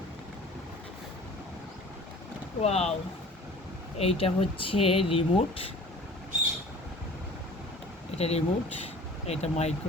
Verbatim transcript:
wow, এইটা হচ্ছে remote, এটা রিমোট, এটা মাইক্রো